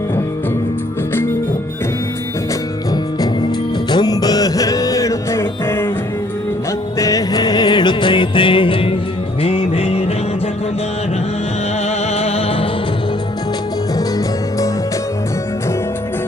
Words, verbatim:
ಹೊಂಬ ಹೇಳುತ್ತೈತೆ ಮತ್ತೆ ಹೇಳುತ್ತೈತೆ ನೀನೇ ರಾಜಕುಮಾರ.